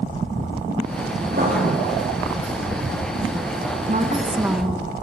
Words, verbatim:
Smile.